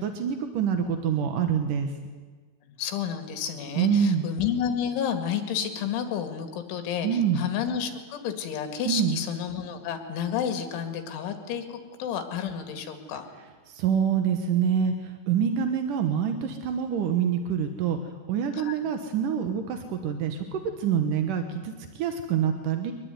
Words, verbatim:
育ちにくくなることもあるんです。そうなんですうね。ウん。ミガメが毎年卵を産むことで、うん。浜の植物や景色うん。そのものが長い時間で変わっていくことはあるのでしょうか？そうですね。ウミガメが毎年卵を産みに来ると、親ガメが砂を動かすことで植物の根が傷つきやすくなったり